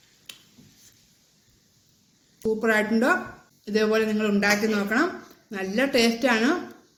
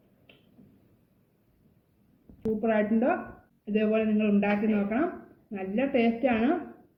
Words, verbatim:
സൂപ്പറായിട്ടുണ്ട്. ഇതേപോലെ നിങ്ങൾ ഉണ്ടാക്കി നോക്കണം. നല്ല ടേസ്റ്റാണ്.